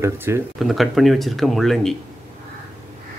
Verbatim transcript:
எடுத்து இப்போ இந்த கட் பண்ணி வச்சுருக்க முள்ளங்கி